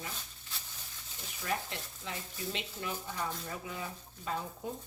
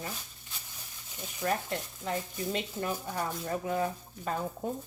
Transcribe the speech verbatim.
know? Just wrap it like you make no um regular banku.